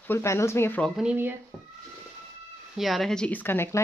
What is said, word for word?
Full panels में ये frock बनी हुई है। ये आ रहा है जी इसका नेकलाइन।